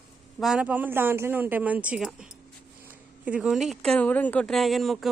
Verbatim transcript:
వానపాములు దాంట్లోనే ఉంటాయి మంచిగా. ఇదిగోండి ఇక్కడ కూడా ఇంకో డ్రాగన్ మొక్క